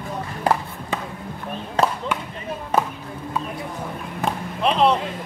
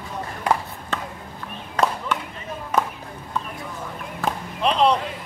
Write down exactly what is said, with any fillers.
Uh-oh.